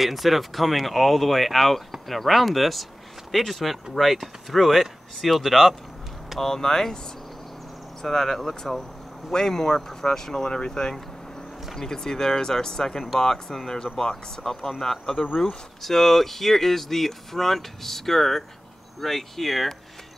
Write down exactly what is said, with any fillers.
Instead of coming all the way out and around this, they just went right through it, sealed it up all nice, so that it looks all way more professional and everything. And you can see there's our second box, and there's a box up on that other roof. So here is the front skirt right here.